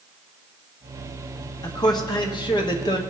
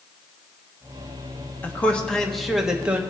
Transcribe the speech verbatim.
Of course, I am sure that the